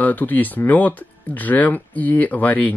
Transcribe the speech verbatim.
Тут есть мед, джем и варенье.